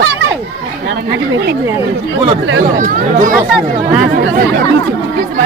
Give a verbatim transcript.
बोलो